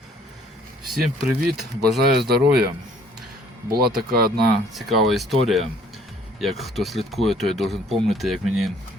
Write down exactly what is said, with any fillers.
Всім привіт, бажаю здоров'я. Була така одна цікава історія. Як хто слідкує, той должен пам'ятати, як мені